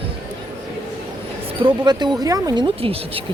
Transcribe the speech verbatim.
Спробувати угря мені, ну трішечки